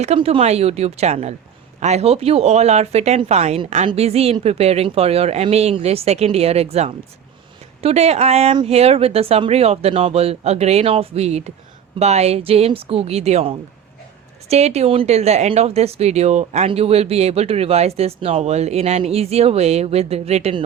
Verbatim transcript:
Welcome to my YouTube channel. I hope you all are fit and fine and busy in preparing for your M A English second year exams. Today I am here with the summary of the novel A Grain of Wheat by James Coogee Deong. Stay tuned till the end of this video and you will be able to revise this novel in an easier way with written notes.